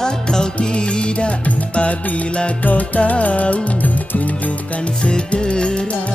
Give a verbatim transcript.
Kau tidak, apabila kau tahu, tunjukkan segera.